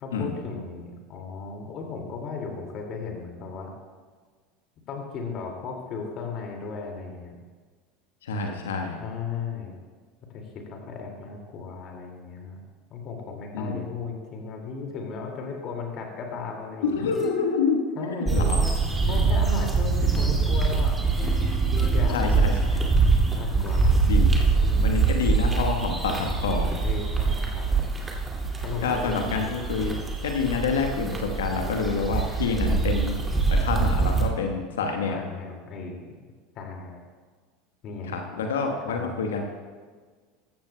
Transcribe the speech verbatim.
ถ้าพูดถึงอืมอ๋อโอ้ยผมก็ว่าอยู่ผมเคยไปเห็นเหมือนแบบว่าต้องกินแบบพวกฟิวเครื่องในด้วยอะไรเงี้ยใช่ใช่ใช่ก็จะคิดแล้วก็แอบน่ากลัวอะไรเงี้ยแล้วผมผมไม่กล้าเลี้ยงงูจริงๆอะพี่ถึงแม้ว่าจะไม่กลัวมันกัดก็ตามอะไรอย่างเงี้ยใช่เหรอแค่แค่อาหารเพิ่มที่ผมก็กลัวแล้วอะอีกอย่างใช่ใช่น่ากลัวดีมันก็ดีนะเพราะว่าของปากของ เออใช่ครับสนุกก็ดีนะสำหรับการก็คือก็ดีนะได้แลกเปลี่ยนประสบการณ์เราก็รู้แล้วว่าพี่นั้นเป็นสัญชาติเราก็เป็นสายแนวสายแนวไอ้ใช่นี่ไงครับแล้วก็ไว้มาคุยกัน